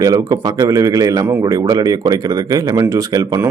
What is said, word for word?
அளவுக்கு பக்க விளைவுகளே இல்லாமல் உங்களுடைய உடல் எடையை குறைக்கிறதுக்கு லெமன் ஜூஸ் ஹெல்ப் பண்ணும்.